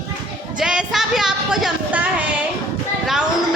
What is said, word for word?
जैसा भी आपको जमता है राउंड में